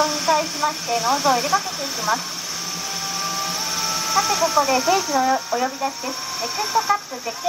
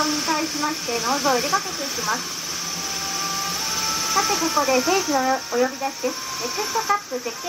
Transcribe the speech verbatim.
に対しましてノーズを入れかけていきます。さてここで選手のお呼び出しです。ネクストカップ絶景